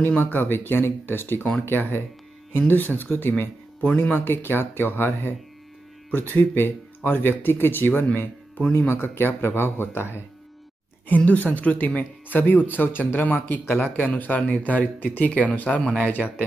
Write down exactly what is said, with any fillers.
पूर्णिमा का वैज्ञानिक दृष्टिकोण क्या है? हिंदू संस्कृति में पूर्णिमा के क्या त्योहार है? पृथ्वी पे और व्यक्ति के जीवन में पूर्णिमा का क्या प्रभाव होता है? हिंदू संस्कृति में सभी उत्सव चंद्रमा की कला के अनुसार निर्धारित तिथि के अनुसार मनाए जाते